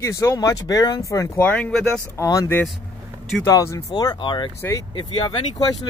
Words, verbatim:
Thank you so much, Beirang, for inquiring with us on this two thousand four R X eight. If you have any questions